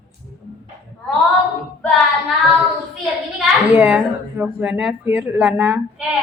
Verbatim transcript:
Robbana ighfir, ini kan? Iya, Robbana ighfir lana. Oke.